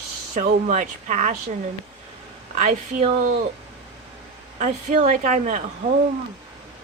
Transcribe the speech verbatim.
so much passion, and I feel I feel like I'm at home